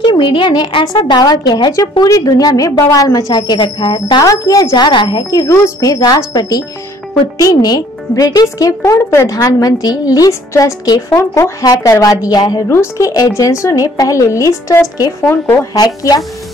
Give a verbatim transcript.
कि मीडिया ने ऐसा दावा किया है जो पूरी दुनिया में बवाल मचा के रखा है। दावा किया जा रहा है कि रूस में राष्ट्रपति पुतिन ने ब्रिटिश के पूर्व प्रधानमंत्री लिज ट्रस के फोन को हैक करवा दिया है। रूस के एजेंसियों ने पहले लिज ट्रस के फोन को हैक किया